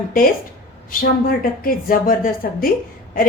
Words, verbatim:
taste शंभर टक्के जबरदस्त, अगदी